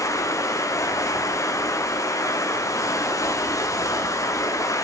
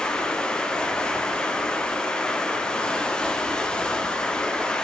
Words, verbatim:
(no speech)